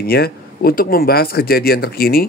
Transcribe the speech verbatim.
untuk membahas kejadian terkini